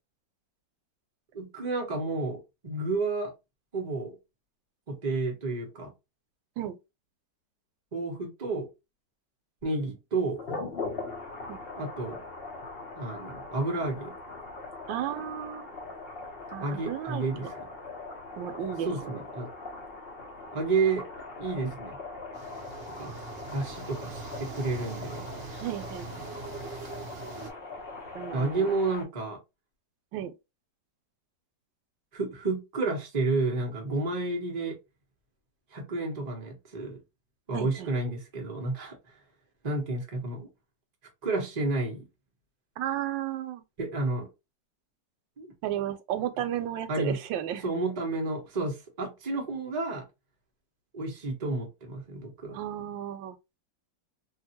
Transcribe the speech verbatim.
僕なんかもう、具はほぼ固定というか、はい。豆腐とネギと、あと、あの、油揚げ。ああ、揚げ、揚げですね。もういいですね。そうですね。あ、揚げ、いいですね。なんか、だしとか吸ってくれるんで。はいはいはい。揚げもなんか、はい。ふ、ふっくらしてる、なんかごまい入りでひゃくえんとかのやつははいはい。美味しくないんですけど、なんか、なんていうんですかね、この、ふっくらしてない、ああ、わえ、あの、かります。重ためのやつであります。すよね。そう、重ための、そうです。あっちの方が美味しいと思ってますね、僕は。ああ、